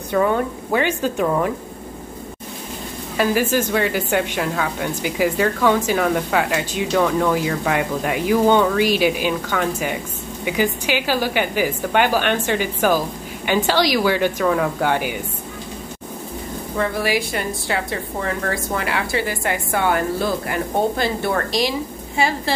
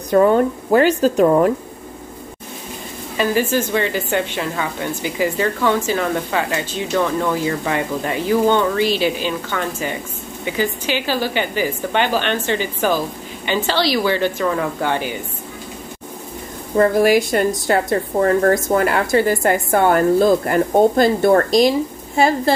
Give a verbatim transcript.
throne. Where is the throne? And this is where deception happens, because they're counting on the fact that you don't know your Bible, that you won't read it in context. Because take a look at this. The Bible answered itself and tell you where the throne of God is. Revelation chapter four and verse one. After this I saw and look an open door in heaven.